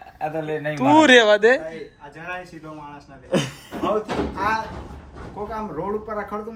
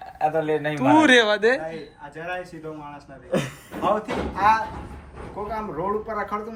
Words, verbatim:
આ તો લે નહીં તું રેવા દે આ જરાય સીધો માણસ નથી આવતી આ કોક આમ રોડ ઉપર રખડતું